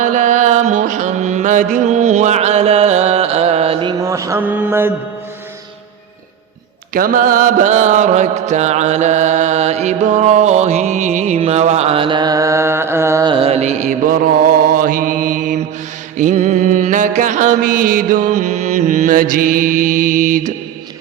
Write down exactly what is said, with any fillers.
على محمد وعلى آل محمد كما باركت على إبراهيم وعلى آل إبراهيم إنك حميد مجيد.